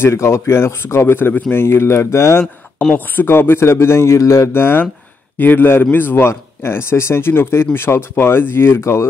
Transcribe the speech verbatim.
yer qalıb, yəni xüsusi qabiliyyət tələb etməyən yerlərdən, amma xüsusi qabiliyyət tələb edən yerlərdən yerlərimiz var. Yəni səksən iki nöqtə yetmiş altı faiz yer qalır.